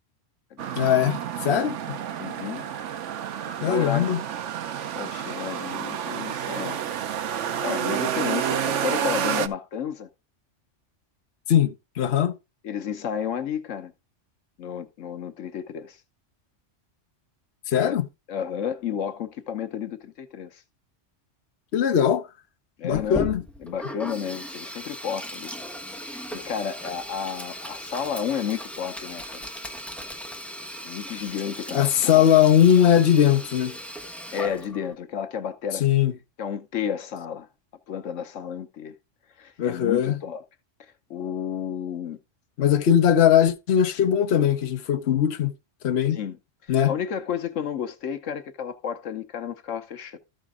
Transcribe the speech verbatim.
Ah, é? Sério? Uhum. Caramba. Achei, é, é, é, Matanza, Sim. Aham. eles ensaiam ali, cara, no, no, no trinta e três. Sério? Aham, e locam o equipamento ali do trinta e três. Que legal. É, não, Bacana. é bacana, né? Eles sempre postam ali. E, cara, a, a, a sala um é muito top, né, cara? Muito gigante A aquela sala. sala um é a de dentro, né? É, de dentro, aquela que é a batera, Sim. que é um T a sala. A planta da sala é um T. É muito Aham. top. O... Mas aquele da garagem eu achei bom também, que a gente foi por último também, Sim. A né? única coisa que eu não gostei, cara, é que aquela porta ali, cara, não ficava fechando.